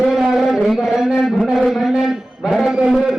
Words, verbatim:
வேளாளர் எங்க அண்ணன் முன்னவை மன்னன் வடக்கல்லூர்